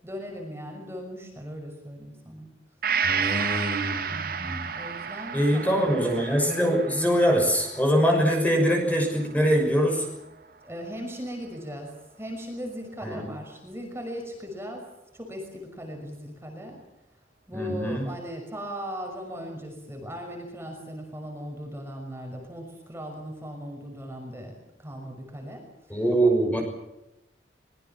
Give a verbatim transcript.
Dönelim yani. Dönmüşler, öyle söyleyeyim sana. O yüzden İyi tamam o zaman. Yani size, size uyarız. O zaman Rize'ye direkt geçtik. Nereye gidiyoruz? e, Hemşin'e gideceğiz. Hemşin'de Zilkale Tamam. var. Zilkale'ye çıkacağız. Çok eski bir kaledir Zilkale. Bu Hı hı. hani ta Roma öncesi, bu Ermeni prenslerinin falan olduğu dönemlerde, Pontus Krallığı'nın falan olduğu dönemde kalma bir kale. Oo bak